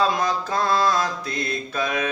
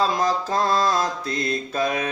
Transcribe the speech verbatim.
मकान ते कर